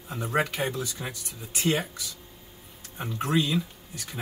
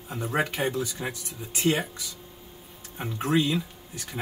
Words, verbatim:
and the red cable is connected to the T X, and green is connected